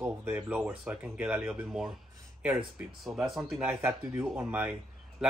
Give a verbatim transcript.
of the blower so I can get a little bit more airspeed. So that's something I had to do on my